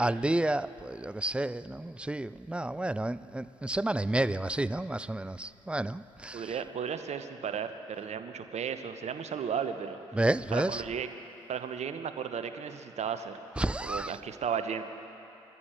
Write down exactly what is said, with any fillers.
al día, pues yo qué sé, ¿no? Sí, no, bueno, en, en semana y media o así, ¿no? Más o menos. Bueno. Podría, podría ser sin parar, perdería mucho peso, sería muy saludable, pero... ¿Ves? Para ¿Ves? Cuando llegue, para cuando llegue ni me acordaré qué necesitaba hacer, pero aquí estaba lleno.